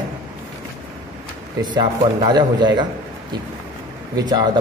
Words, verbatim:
तो इससे आपको अंदाज़ा हो जाएगा कि विच आर द